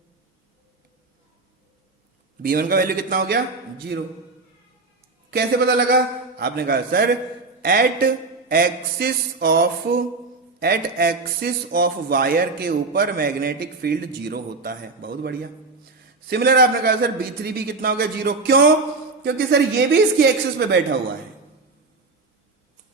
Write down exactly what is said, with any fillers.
B one का value कितना हो गया, जीरो। कैसे पता लगा? आपने कहा sir eight axis of eight axis of wire के ऊपर मैग्नेटिक फील्ड जीरो होता है। बहुत बढ़िया। सिमिलर आपने कहा सर बी थ्री भी कितना हो गया, जीरो। क्यों? क्योंकि सर ये भी इसकी एक्सिस पे बैठा हुआ है।